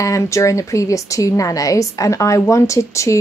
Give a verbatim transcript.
um, during the previous two nanos, and I wanted to